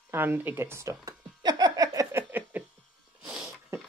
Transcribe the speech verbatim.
and it gets stuck.